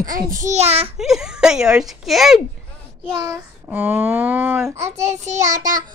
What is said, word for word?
Yeah. You're scared? Yeah. Oh.